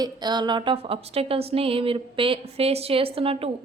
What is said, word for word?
lot of అబ్స్టకల్స్ని మీరు pay face చేస్తున్నట్టు